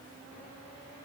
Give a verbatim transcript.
(no speech)